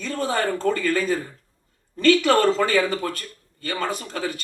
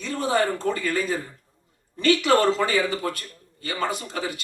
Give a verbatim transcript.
இருபதாயிரம் கோடி இளைஞர்கள். நீட்ல ஒரு பொண்ணு இறந்து போச்சு. என் மனசும் கதறிச்சு.